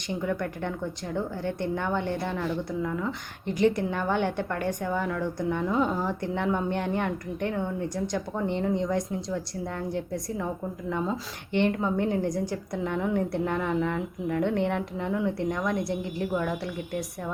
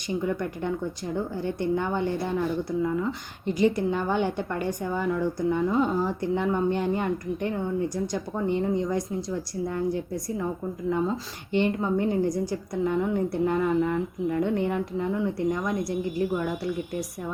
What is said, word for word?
షింకులో పెట్టడానికి వచ్చాడు. అరే తిన్నావా లేదా అని అడుగుతున్నాను. ఇడ్లీ తిన్నావా లేకపోతే పడేసావా అని అడుగుతున్నాను. తిన్నాను మమ్మీ అని అంటుంటే నువ్వు నిజం చెప్పకు, నేను నీ వయసు నుంచి వచ్చిందా అని చెప్పేసి నవ్వుకుంటున్నాము. ఏంటి మమ్మీ నేను నిజం చెప్తున్నాను, నేను తిన్నాను అని అంటున్నాడు. నేను అంటున్నాను నువ్వు తిన్నావా నిజంగా ఇడ్లీ గోడవతలు గిట్టేసావా